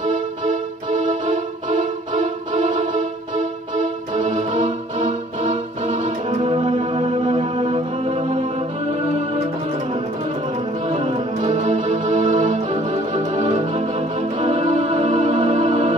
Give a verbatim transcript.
(no speech)